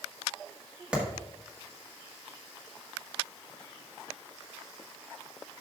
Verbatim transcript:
(no speech)